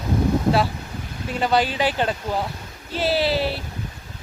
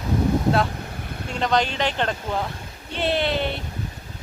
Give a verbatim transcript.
ഇതാ ഇതിങ്ങനെ വൈഡായി കിടക്കുക. ഏ